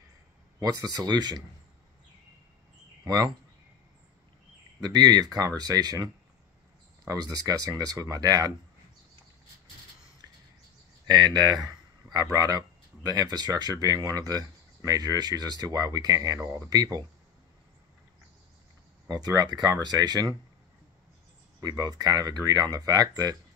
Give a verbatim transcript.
What's the solution? Well, the beauty of conversation. I was discussing this with my dad, and uh, I brought up the infrastructure being one of the major issues as to why we can't handle all the people. Well, throughout the conversation, we both kind of agreed on the fact that